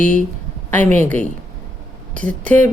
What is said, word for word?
ਐਵੇਂ ਗਈ। ਜਿੱਥੇ